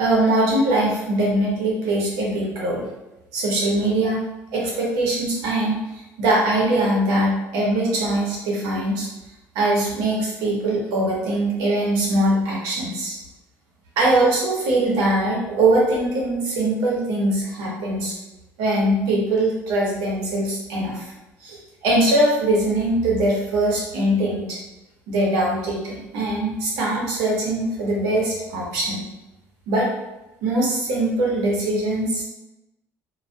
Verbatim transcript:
Uh, modern life definitely plays a big role. Social media, expectations, and the idea that every choice defines us makes people overthink even small actions. I also feel that overthinking simple things happens when people trust themselves enough. Instead of listening to their first instinct, they doubt it and start searching for the best option. But most simple decisions